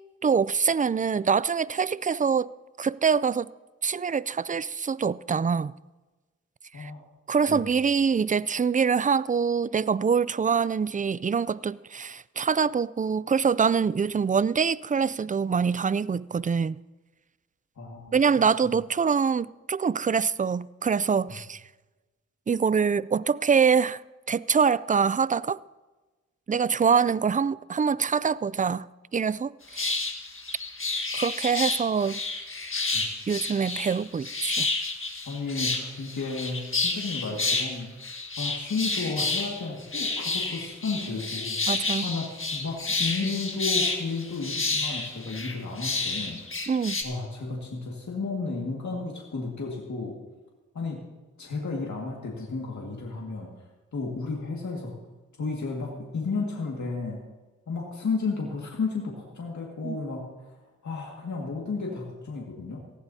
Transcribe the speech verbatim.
또 없으면은 나중에 퇴직해서 그때 가서 취미를 찾을 수도 없잖아. 그래서 음, 미리 이제 준비를 하고 내가 뭘 좋아하는지 이런 것도 찾아보고 그래서 나는 요즘 원데이 클래스도 많이 다니고 있거든. 왜냐면 나도 어, 너처럼 조금 그랬어. 그래서 이거를 어떻게 대처할까 하다가 내가 좋아하는 걸 한, 한번 찾아보자. 이래서 그렇게 해서 요즘에 배우고 있지. 아니, 이게 선생님 말처럼, 아, 취미도 해야지, 꼭 그것도 시간이 들고, 아, 맞아. 나, 막, 일도, 일도 있지만, 제가 일을 안 할 때는, 응, 와, 제가 진짜 쓸모없는 인간으로 자꾸 느껴지고, 아니, 제가 일 안 할 때 누군가가 일을 하면, 또 우리 회사에서, 저 이제 막 이 년 차인데, 아, 막 승진도, 그 승진도 걱정되고, 막, 아, 그냥 모든 게 다 걱정이거든요.